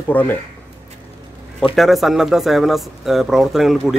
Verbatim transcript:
പുറമെ ഒട്ടേറെ സന്നദ്ധ സേവന പ്രവർത്തനങ്ങളിൽ കൂടി